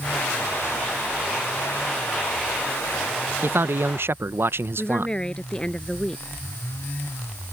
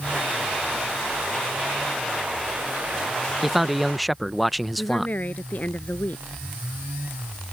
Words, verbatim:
He found a young shepherd watching his flock. We were married at the end of the week.